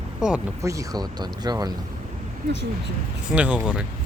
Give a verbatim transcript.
Ладно, поїхали, Тань, реально. Ну що робити? Не говори.